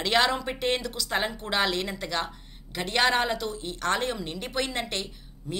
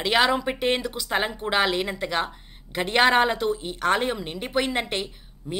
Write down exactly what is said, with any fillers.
గడియారం పెట్టేందుకు స్థలం కూడా లేనంతగా గడియారాలతో ఈ ఆలయం నిండిపోయిందంటే